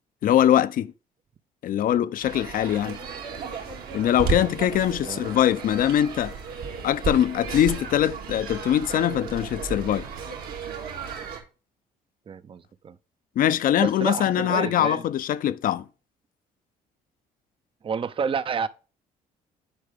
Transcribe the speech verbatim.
اللي هو الوقتي، اللي هو الو- الشكل الحالي يعني. ان لو كده انت كده كده مش هتسرفايف، ما دام انت اكتر من اتليست تلات تلتمية سنه، فانت مش هتسرفايف. فاهم قصدك اه. ماشي، خلينا بس نقول لا مثلا ان انا هتسرفايف هرجع يعني. واخد الشكل بتاعه. والله افترض لا يعني.